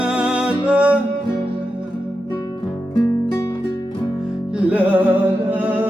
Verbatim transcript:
la la